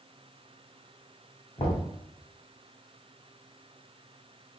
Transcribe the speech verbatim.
(no speech)